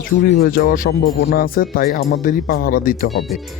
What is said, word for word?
চুরি হয়ে যাওয়ার সম্ভাবনা আছে, তাই আমাদেরই পাহারা দিতে হবে।